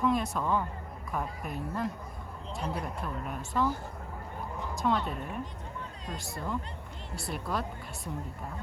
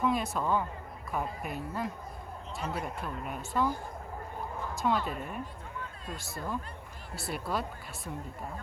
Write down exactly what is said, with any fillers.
통해서 그 앞에 있는 잔디밭에 올라와서 청와대를 볼 수 있을 것 같습니다.